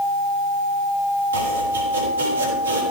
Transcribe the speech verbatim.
(no speech)